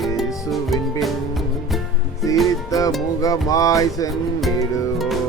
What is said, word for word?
இயேசுவின் பின் சிரித்த முகமாய் சென்றிடுவோம்.